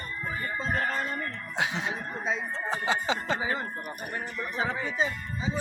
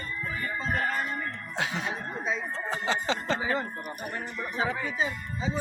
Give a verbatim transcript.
Pang namin. Sarap yun. Sarap yun.